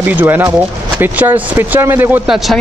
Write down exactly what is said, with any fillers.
भी जो है ना वो पिक्चर्स पिक्चर में देखो इतना अच्छा